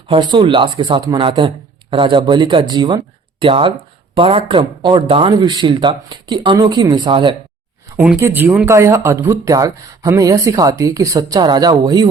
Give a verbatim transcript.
हर्षोल्लास के साथ मनाते हैं। राजा बलि का जीवन त्याग, पराक्रम और दानवीरशीलता की अनोखी मिसाल है। उनके जीवन का यह अद्भुत त्याग हमें यह सिखाती है कि सच्चा राजा वही